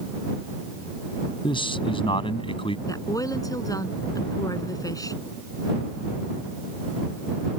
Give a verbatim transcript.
This is not an iqui. Now boil until done and pour out of the fish.